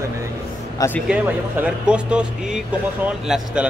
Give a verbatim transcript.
Así que vayamos a ver costos y cómo son las instalaciones.